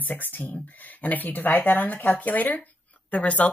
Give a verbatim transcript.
sixteen. And if you divide that on the calculator, the result